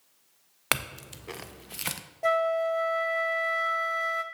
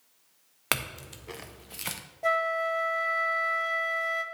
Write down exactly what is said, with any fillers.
(no speech)